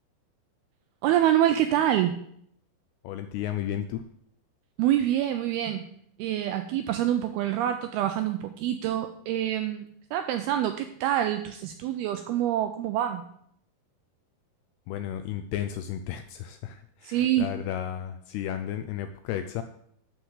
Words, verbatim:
Hola Manuel, ¿qué tal? Hola, tía, muy bien, ¿y tú? Muy bien, muy bien. Eh, aquí pasando un poco el rato, trabajando un poquito. Eh, estaba pensando, ¿qué tal tus estudios? ¿Cómo, cómo van? Bueno, intensos, intensos. La Sí, verdad, sí, ando en, en época de examen.